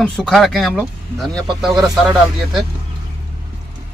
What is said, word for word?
हम सुखा रखे हैं हम लोग, धनिया पत्ता वगैरह सारा डाल दिए थे।